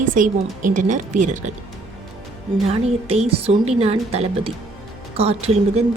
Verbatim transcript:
செய்வோம் என்றனர் வீரர்கள். நாணயத்தை சுண்டினான் தளபதி. காற்றில் மிதந்த